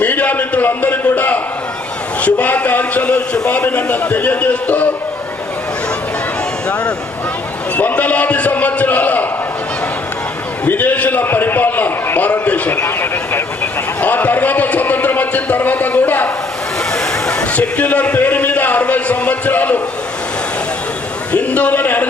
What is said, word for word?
media మిత్రులందరూ కూడా శుభాకాంక్షలు శుభాభినందనలు తెలియజేస్తూ వందలాది సంవత్సరాల విదేశీల పరిపాలన భారతదేశం, ఆ తర్వాత స్వతంత్రం వచ్చిన తర్వాత కూడా సెక్యులర్ పేరు మీద అరవై సంవత్సరాలు హిందువులని